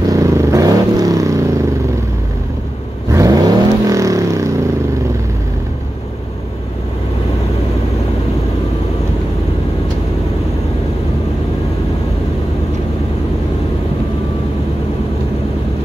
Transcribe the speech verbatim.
(no speech)